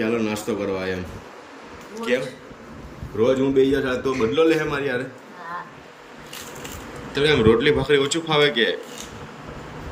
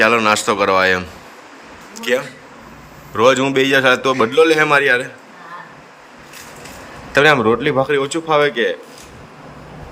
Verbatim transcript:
ચાલો નાસ્તો કરવા એમ. કેમ રોજ હું બે જશે તો બદલો લે મારી યારે? તમને આમ રોટલી ભાખરી ઓછું ફાવે કે